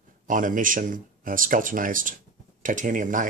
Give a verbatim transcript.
on emission uh, skeletonized titanium knife.